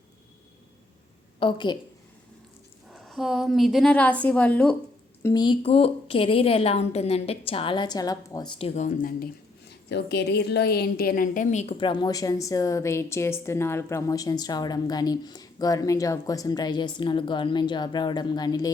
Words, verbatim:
Okay. మిథున రాశి వాళ్ళు మీకు కెరీర్ ఎలా ఉంటుందంటే చాలా చాలా పాజిటివ్గా ఉందండి. సో కెరీర్లో ఏంటి అని అంటే మీకు ప్రమోషన్స్ వెయిట్ చేస్తున్న వాళ్ళు ప్రమోషన్స్ రావడం కానీ, గవర్నమెంట్ జాబ్ కోసం ట్రై చేస్తున్న వాళ్ళు గవర్నమెంట్ జాబ్ రావడం కానీ,